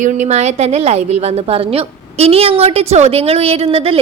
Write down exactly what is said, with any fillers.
ഉണ്ണിമായ തന്നെ ലൈവിൽ വന്ന് പറഞ്ഞു. ഇനി അങ്ങോട്ട് ചോദ്യങ്ങൾ ഉയരുന്നത്